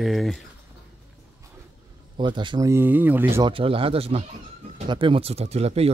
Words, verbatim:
我但是呢，因为离绕这来的是嘛，那边么走的，对那边有。